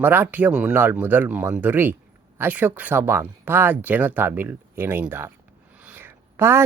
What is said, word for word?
மராட்டிய முன்னாள் முதல் மந்திரி அசோக் சவான் பா ஜனதாவில் இணைந்தார். பா